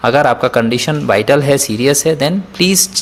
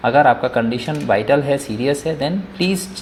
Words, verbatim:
अगर आपका condition vital है, सीरियस है, देन प्लीज़